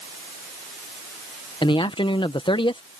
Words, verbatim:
In the afternoon of the thirtieth,